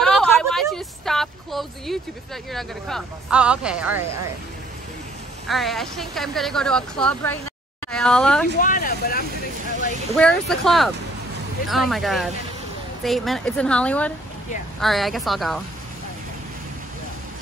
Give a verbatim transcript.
Oh, I want you to stop, close the YouTube if not, you're not gonna come. Oh, okay. All right, all right. All right, I think I'm gonna go to a club right now. Ayala. If you wanna, but I'm gonna like. Where's the club? It's oh like my god. It's eight minutes. It's in Hollywood? Yeah. All right, I guess I'll go.